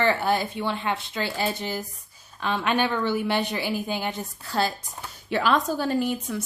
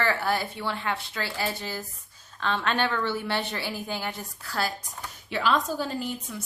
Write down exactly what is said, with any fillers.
uh, if you want to have straight edges. Um, I never really measure anything. I just cut. You're also going to need some